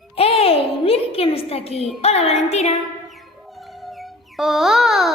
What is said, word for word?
¡Ey! ¡Mira quién está aquí! ¡Hola, Valentina! ¡Oh!